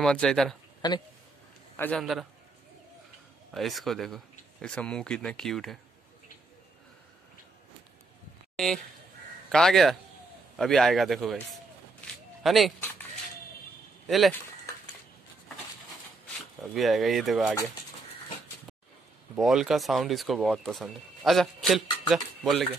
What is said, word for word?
मत जा इधर है नहीं, आजा अंदर। इसको देखो, इसका मुंह कितना क्यूट है। कहाँ गया? अभी आएगा देखो गाइस, हनी ये ले, अभी आएगा। ये देखो आ गया। बॉल का साउंड इसको बहुत पसंद है। आजा खेल, जा बॉल लेके।